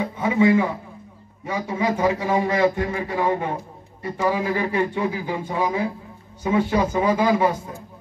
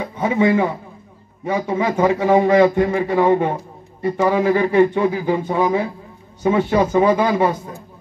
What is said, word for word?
हर महीना या तो मैं थार कराऊंगा या थे मेरे कराऊंगा तारा नगर के चौधरी धर्मशाला में समस्या समाधान वास्ते